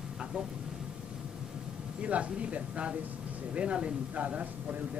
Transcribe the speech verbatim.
A tope. Y las libertades se ven alentadas por el